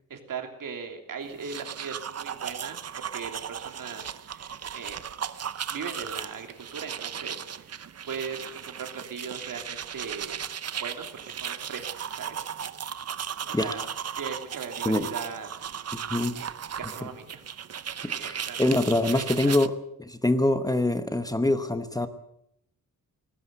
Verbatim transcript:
estar que ahí eh, la comida es muy buena porque las personas eh, viven de la agricultura, entonces puedes encontrar platillos realmente buenos porque son frescos, ¿sabes? Ya. Y hay mucha diversidad uh-huh. gastronómica. Es una, pero además que tengo, si tengo eh, los amigos que han estado